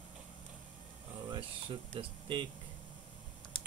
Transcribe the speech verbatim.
Let's shoot the stick.